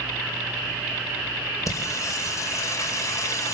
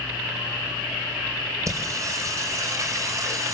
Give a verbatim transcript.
(no speech)